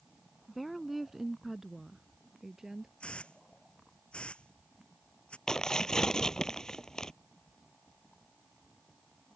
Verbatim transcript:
There lived in Padua a gent